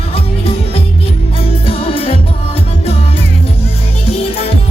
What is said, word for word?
(no speech)